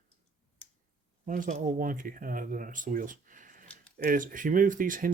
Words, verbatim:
Why is that all wonky? Uh, I don't know, it's the wheels. Is if you move these hinges